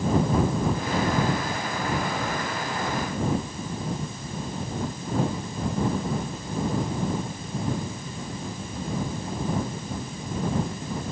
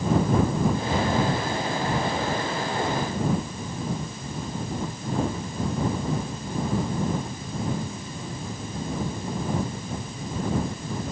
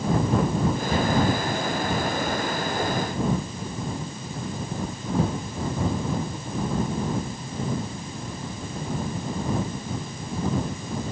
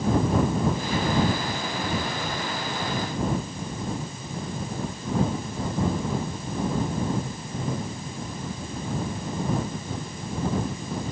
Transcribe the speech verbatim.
(no speech)